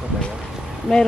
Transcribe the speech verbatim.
Meron